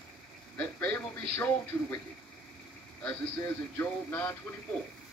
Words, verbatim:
Let favor be shown to the wicked, as it says in Job nine twenty-four.